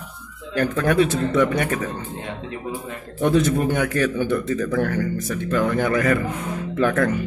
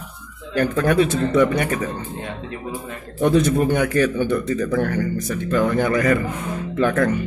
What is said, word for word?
Yang tengah tujuh puluh dua penyakit ya? Ya, tujuh puluh penyakit. Oh, tujuh puluh penyakit untuk titik tengah ini, bisa di bawahnya leher belakang.